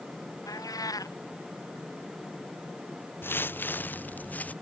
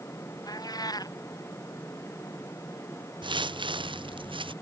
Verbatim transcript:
Ah.